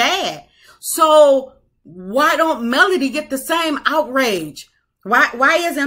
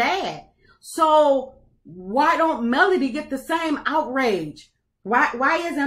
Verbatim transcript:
bad. So why don't Melody get the same outrage? Why, why isn't